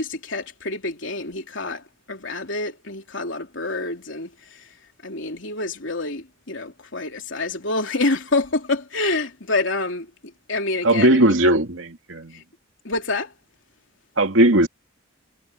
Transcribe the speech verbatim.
used to catch pretty big game. He caught a rabbit, and he caught a lot of birds, and I mean, he was really, you know, quite a sizable animal. But, um, I mean, again... How big was your mink? What's that? How big was